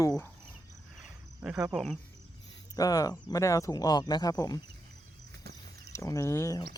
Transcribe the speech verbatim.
ดูนะครับผมก็ไม่ได้เอาถุงออกนะครับผมตรงนี้โอเค